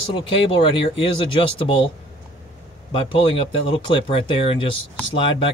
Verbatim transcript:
This little cable right here is adjustable by pulling up that little clip right there and just slide back